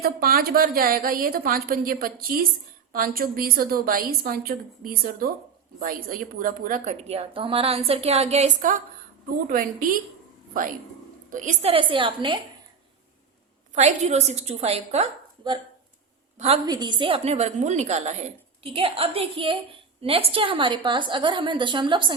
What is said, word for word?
तो पांच बार जाएगा ये, तो पांच पंजे पच्चीस, पांच चौक बीस और दो बाईस, पांच चौक बीस और दो बाईस, और ये पूरा पूरा कट गया। तो हमारा आंसर क्या आ गया इसका, टू ट्वेंटी फाइव। तो इस तरह से आपने five zero six to five का वर्ग भाग विधि से अपने वर्गमूल निकाला है। ठीक है, अब देखिए नेक्स्ट है हमारे पास, अगर हमें दशमलव